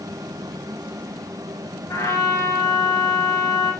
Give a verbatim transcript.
(no speech)